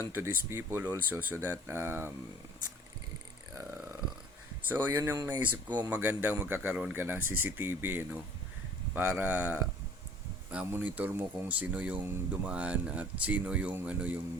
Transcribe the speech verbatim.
to these people also so that um, uh, so yun yung naisip ko, magandang magkakaroon ka ng C C T V, no, para uh, monitor mo kung sino yung dumaan at sino yung ano yung